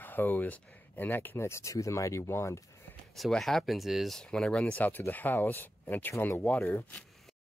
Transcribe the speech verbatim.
hose, and that connects to the Mighty Wand. So what happens is, when I run this out to the house and I turn on the water,